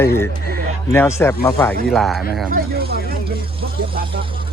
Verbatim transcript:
แนวแซ่บมาฝากอีหลานะครับ